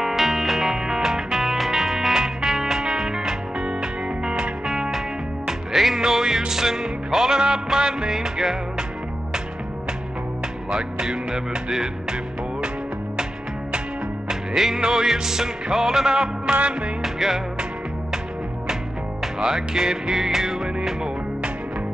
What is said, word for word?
Ain't no use in calling out my name, gal, like you never did before. Ain't no use in calling out my name, gal, I can't hear you anymore.